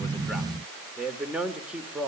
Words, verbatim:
was a drought. They have been known to keep frogs